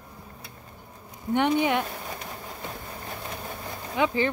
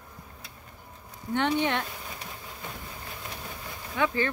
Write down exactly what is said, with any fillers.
None yet. Up here.